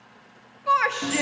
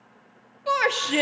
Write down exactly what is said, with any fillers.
Oh shit!